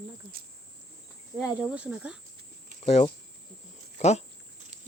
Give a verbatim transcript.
नका. या बसू नका काय हो का